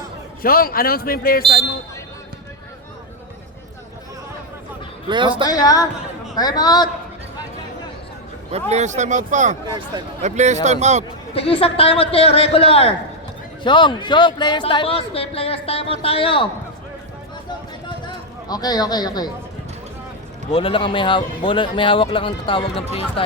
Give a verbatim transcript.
Chong, announce mo yung players timeout. Players okay ha? Timeout! May players timeout pa. May players timeout. Tig-isang timeout kayo, regular. Chong, Chong, players timeout. Tapos may players timeout tayo. Okay, okay, okay. Bola lang ang may hawak, bola may hawak lang ang tatawag ng players timeout.